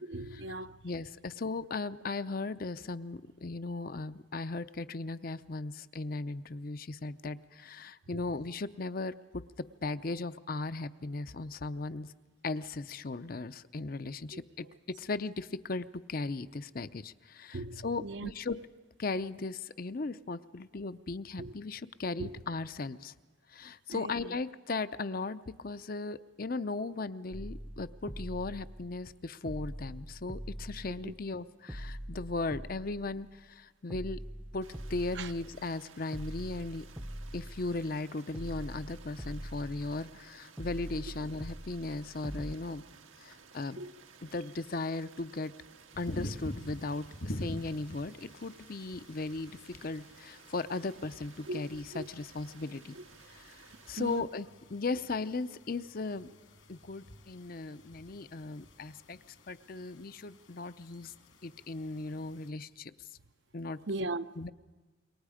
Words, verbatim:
Yeah. Yes. uh, So um, I've heard uh, some, you know, uh, I heard Katrina Kaif once in an interview. She said that, you know, we should never put the baggage of our happiness on someone else's shoulders in relationship. It, it's very difficult to carry this baggage. So Yeah. we should carry this, you know, responsibility of being happy. We should carry it ourselves. So I Mm-hmm. like that a lot because uh, you know no one will uh, put your happiness before them. So it's a reality of the world. Everyone will put their needs as primary, and if you rely totally on other person for your validation or happiness or uh, you know uh, the desire to get understood without saying any word, it would be very difficult for other person to carry such responsibility. Yeah. So, uh, yes, silence is uh, good in uh, many um aspects, but uh, we should not use it in, you know, relationships. Not. Yeah.